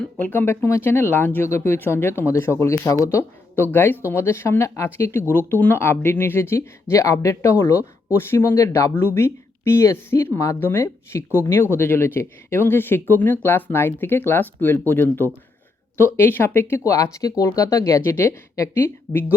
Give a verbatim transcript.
Welcome back to my channel learn geography with Sanjay. তোমাদের সকলকে স্বাগত। তো গাইজ, তোমাদের সামনে আজকে একটি গুরুত্বপূর্ণ আপডেট নিয়ে এসেছি। যে আপডেটটা হলো পশ্চিমবঙ্গের ডাব্লিউবি পিএসসির মাধ্যমে শিক্ষক নিয়োগ হতে চলেছে এবং সেই শিক্ষক নিয়োগ ক্লাস নাইন থেকে ক্লাস টুয়েলভ পর্যন্ত। তো এই সাপেক্ষে আজকে কলকাতা গ্যাজেটে একটি বিজ্ঞপ্তি